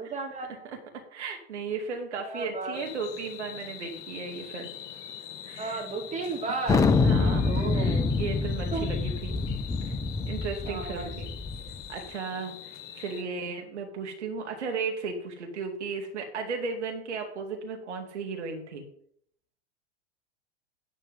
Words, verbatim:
नहीं, ये फिल्म काफी अच्छी है, दो तीन बार मैंने देखी है ये फिल्म। दो तीन बार? हाँ, ये फिल्म अच्छी लगी थी, इंटरेस्टिंग फिल्म थी। अच्छा चलिए मैं पूछती हूँ, अच्छा रेट से ही पूछ लेती हूँ कि इसमें अजय देवगन के अपोजिट में कौन सी हीरोइन थी?